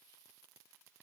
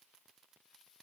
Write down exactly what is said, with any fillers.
(no speech)